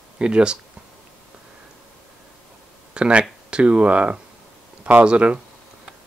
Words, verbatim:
you just connect to uh, positive